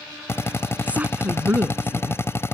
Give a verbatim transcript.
Sacre bleu!